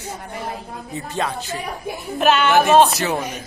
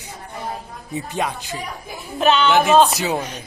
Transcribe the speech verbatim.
Mi piace. Bravo. La dizione.